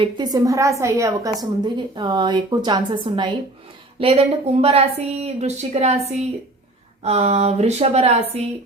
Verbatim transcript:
వ్యక్తి సింహరాశి అయ్యే అవకాశం ఉంది, ఎక్కువ ఛాన్సెస్ ఉన్నాయి. లేదంటే కుంభరాశి, వృశ్చిక రాశి, వృషభ రాశి,